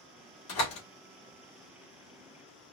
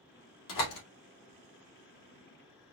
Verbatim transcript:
(no speech)